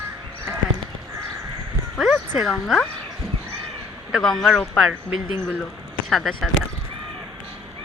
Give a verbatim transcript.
বোঝা যাচ্ছে গঙ্গা? এটা গঙ্গার ওপার, বিল্ডিংগুলো সাদা সাদা।